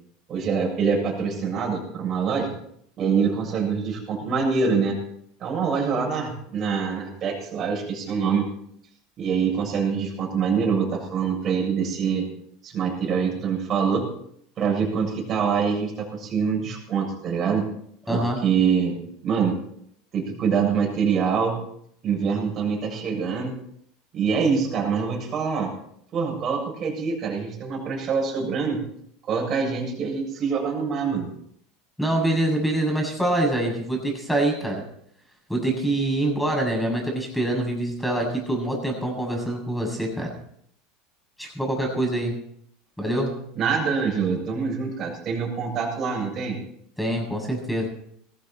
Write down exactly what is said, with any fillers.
hoje é, ele é patrocinado por uma loja, e aí ele consegue uns descontos maneiros, né? É uma loja lá na, na, na Pex, lá eu esqueci o nome, e aí consegue uns descontos maneiros. Eu vou estar falando para ele desse, desse material aí que tu me falou, para ver quanto que tá lá e a gente tá conseguindo um desconto, tá ligado? Uhum. Porque, mano, tem que cuidar do material, inverno também tá chegando, e é isso, cara. Mas eu vou te falar, porra, cola qualquer dia, cara, a gente tem uma pranchola sobrando, coloca a gente que a gente se joga no mar, mano. Não, beleza, beleza, mas te falar, Isaías, vou ter que sair, cara. Vou ter que ir embora, né? Minha mãe tá me esperando, eu vim visitar ela aqui, tô um mó tempão conversando com você, cara. Desculpa qualquer coisa aí. Valeu? Nada, Ângelo, tamo junto, cara. Tu tem meu contato lá, não tem? Tenho, com certeza.